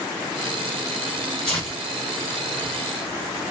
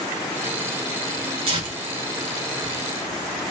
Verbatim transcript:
(no speech)